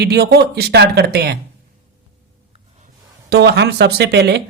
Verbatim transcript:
Video को start करते हैं। तो हम सबसे पहले